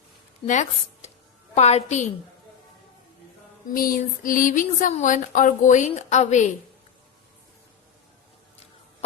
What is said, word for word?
Next, parting means leaving someone or going away.